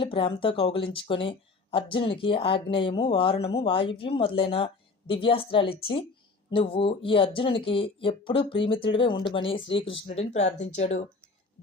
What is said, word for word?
ప్రేమతో కౌగిలించుకొని అర్జునునికి ఆగ్నేయము, వారుణము, వాయువ్యం మొదలైన దివ్యాస్త్రాలు ఇచ్చి నువ్వు ఈ అర్జునునికి ఎప్పుడూ ప్రియమిత్రుడివే ఉండమని శ్రీకృష్ణుడిని ప్రార్థించాడు.